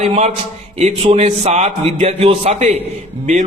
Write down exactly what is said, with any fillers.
marks એકસો ને સાત વિદ્યાર્થીઓ સાથે બે